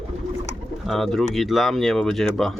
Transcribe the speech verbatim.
A drugi dla mnie, bo będzie chyba